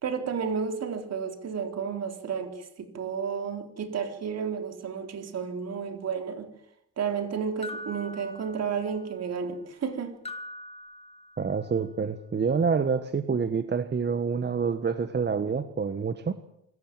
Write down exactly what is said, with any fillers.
Pero también me gustan los juegos que son como más tranquis, tipo Guitar Hero me gusta mucho y soy muy buena. Realmente nunca, nunca he encontrado a alguien que me gane. Ah, súper. Yo la verdad sí jugué Guitar Hero una o dos veces en la vida, como mucho.